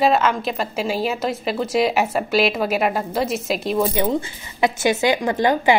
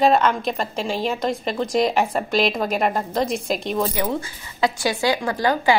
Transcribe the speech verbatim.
अगर आम के पत्ते नहीं है तो इस पर कुछ ऐसा प्लेट वगैरह ढक दो जिससे कि वो गेहूँ अच्छे से मतलब